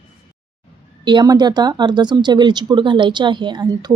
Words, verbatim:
यामध्ये आता अर्धा चमचा वेलची पूड घालायची आहे आणि थोडी